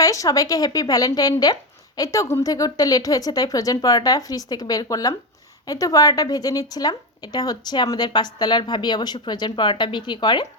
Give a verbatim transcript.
Guys, সবাইকে happy Valentine day. এই তো ঘুম থেকে উঠতে লেট হয়েছে, তাই ফ্রোজেন পরোটা ফ্রিজ থেকে বের করলাম। এই তো পরোটা ভেজে নিচ্ছিলাম। এটা হচ্ছে আমাদের পাঁচতলার ভাবি অবশ্য ফ্রোজেন পরোটা বিক্রি করে।